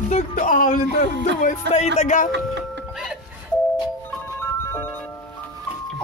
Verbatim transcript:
Так, а, он думает, стоит, ага.